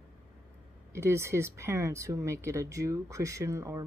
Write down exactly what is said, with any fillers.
It is his parents who make it a Jew, Christian, or